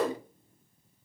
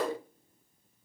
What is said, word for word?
(no speech)